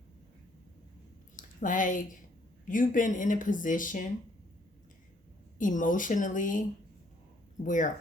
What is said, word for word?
Like, you've been in a position emotionally where